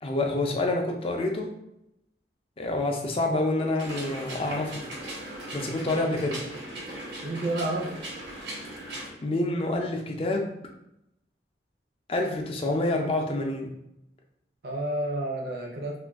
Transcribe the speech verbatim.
هو هو سؤال انا كنت قريته. هو اصل صعب قوي ان انا يعني اعرفه، بس كنت قاريه قبل كده. ممكن اعرف مين مؤلف كتاب ألف وتسعمية وأربعة وتمانين؟ اه انا كده